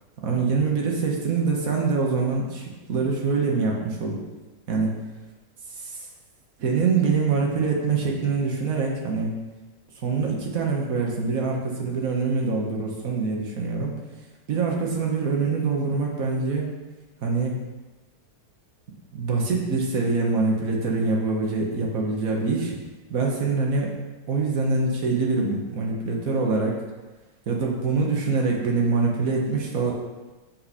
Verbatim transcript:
Abi yirmi biri seçtin de sen de o zaman şıkları şöyle mi yapmış oldun? Yani senin beni manipüle etme şeklini düşünerek hani sonuna iki tane mi koyarsın? Biri arkasını bir önünü doldurursun diye düşünüyorum. Biri arkasını bir önünü doldurmak bence hani basit bir seviye manipülatörün yapabileceği, yapabileceği bir iş. Ben senin hani o yüzden hani şeyli bir manipülatör olarak ya da bunu düşünerek beni manipüle etmiş de